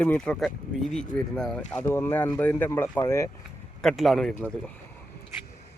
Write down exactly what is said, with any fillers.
മീറ്ററൊക്കെ വീതി വരുന്നതാണ്. അത് ഒന്ന് അൻപതിൻ്റെ നമ്മളെ പഴയ കട്ടിലാണ് വരുന്നത്.